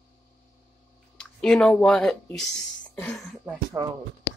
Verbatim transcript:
You know what? You s my phone.